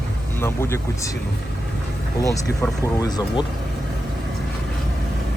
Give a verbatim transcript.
на будь-яку ціну. Полонський фарфоровий завод.